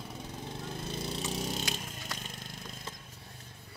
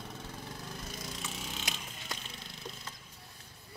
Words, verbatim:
(no speech)